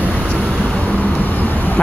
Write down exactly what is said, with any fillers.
(no speech)